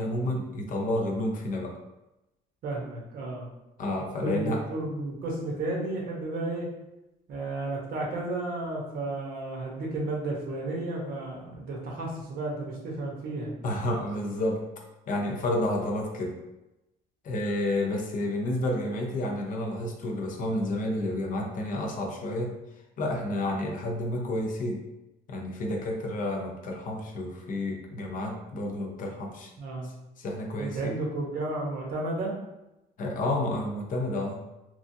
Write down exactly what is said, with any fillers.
عموما يطلعوا غلهم فينا بقى. فاهمك اه. اه فلان. ويدخلوا قسم تاني يحب بقى ايه، آه، انا بتاع كذا فهديك المادة الفلانية، فده تخصص بقى انت مش تفهم فيها. بالظبط، يعني فرض عضلات كده. آه بس بالنسبة لجامعتي، يعني اللي أنا لاحظته اللي بسمعه من زمايلي اللي في جامعات تانية أصعب شوية، لا إحنا يعني لحد ما كويسين. يعني في دكاترة ما بترحمش، وفي جامعات برضه ما بترحمش. اه. بس إحنا انت كويسين. عندكم جامعة معتمدة؟ اه آه، معتمدة اه.